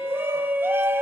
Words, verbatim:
(no speech)